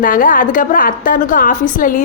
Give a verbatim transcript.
நாங்கள் அதுக்கப்புறம் அத்தானுக்கும் ஆஃபீஸில் லீவ்